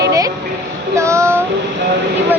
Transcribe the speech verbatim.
it. So it was